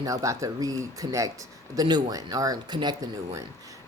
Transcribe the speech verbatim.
you know, about to reconnect the new one or connect the new one.